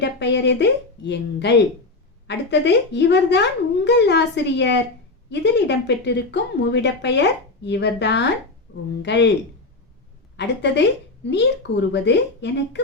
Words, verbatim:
பெயர் எது? எங்கள். அடுத்தது இவர்தான் உங்கள் ஆசிரியர். இதில் இடம்பெற்றிருக்கும் மூவிடப்பெயர் இவர்தான் உங்கள். அடுத்தது நீர் கூறுவது எனக்கு